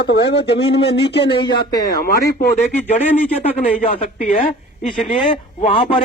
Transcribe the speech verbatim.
तो है वो जमीन में नीचे नहीं जाते हैं, हमारी पौधे की जड़ें नीचे तक नहीं जा सकती है, इसलिए वहां पर